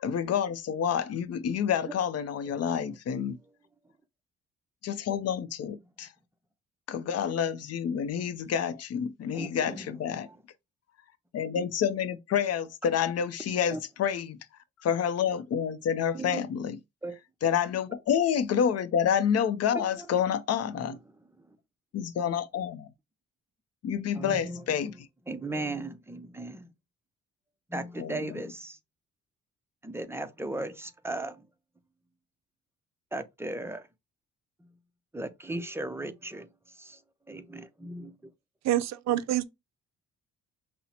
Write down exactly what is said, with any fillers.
regardless of what, you you got a calling on your life, and just hold on to it. Because God loves you, and He's got you, and He got your back. And there's so many prayers that I know she has prayed for her loved ones and her family, that I know, hey, glory, that I know God's going to honor. He's going to honor. You be blessed, baby. Amen. Amen. Doctor Davis. And then afterwards, uh, Doctor Lakeisha Richards. Amen. Can someone please